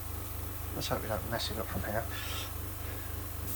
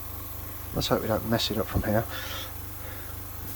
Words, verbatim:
Let's hope we don't mess it up from here.